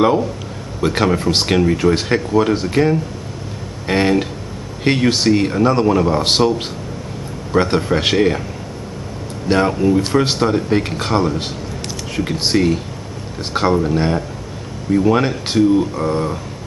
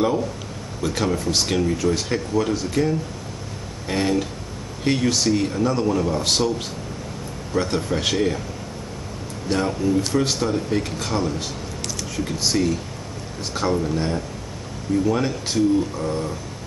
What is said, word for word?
Hello, we're coming from Skin Rejoice headquarters again, and here you see another one of our soaps, Breath of Fresh Air. Now when we first started making colors, as you can see, there's color in that. We wanted to uh,